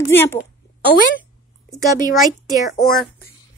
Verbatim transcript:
example, Owen is gonna be right there, or